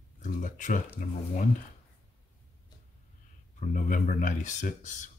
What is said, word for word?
Electra number one from November ninety-six.